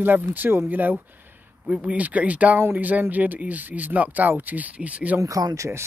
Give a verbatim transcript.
eleven to him, you know. We, we, he's, he's down, he's injured, he's, he's knocked out, he's, he's, he's unconscious.